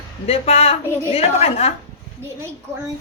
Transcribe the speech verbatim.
Hindi pa. Hindi na pa kan ah. Hindi na ko